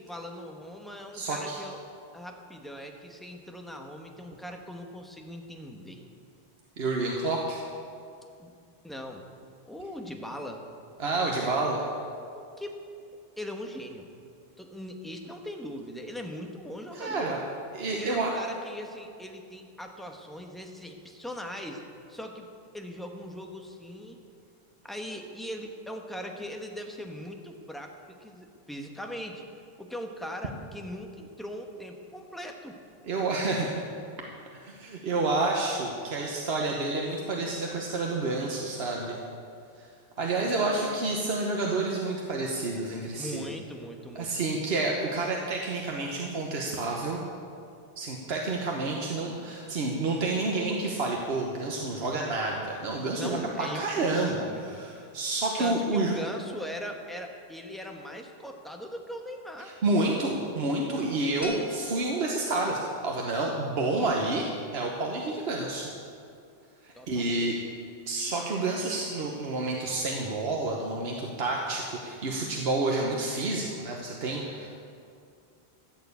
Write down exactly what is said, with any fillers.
falando Roma, é um Só cara que eu, rapidão, é que você entrou na Roma e tem um cara que eu não consigo entender. Jürgen Klopp? Não, o Dybala. Ah, o Dybala. Que ele é um gênio. Isso não tem dúvida, ele é muito bom jogador. Cara, ele é um cara que assim, ele tem atuações excepcionais, só que ele joga um jogo sim, aí e ele é um cara que ele deve ser muito fraco fisicamente, porque é um cara que nunca entrou um tempo completo. Eu, eu acho que a história dele é muito parecida com a história do Ganso, sabe? Aliás, eu acho que são jogadores muito parecidos entre si. Muito, muito. Assim, que é, o cara é tecnicamente incontestável, assim, tecnicamente não, assim, não tem ninguém que fale, pô, o Ganso não joga nada. Não, o Ganso não, joga pra caramba. Só que o, o, o Ganso era, era, ele era mais cotado do que o Neymar. Muito, muito, e eu fui um desses caras. Eu falei, não, bom aí é o Paulo Henrique Ganso. E... Só que o Ganso, no, no momento sem bola, no momento tático, e o futebol hoje é muito físico, né? Você tem